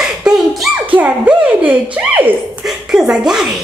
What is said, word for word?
Thank you, Cat Bear, the truth, cause I got it.